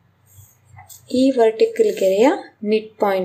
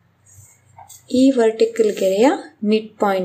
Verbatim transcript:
ಈ vertical ಗೆರೆಯ mid point